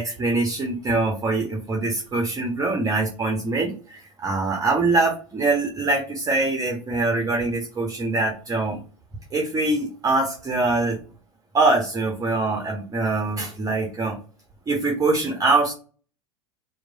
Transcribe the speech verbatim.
explanation uh, for for this question, bro. Nice points made. Uh, I would love uh, like to say that, uh, regarding this question that um, if we ask uh, us, if we are, uh, uh, like uh, if we question ourselves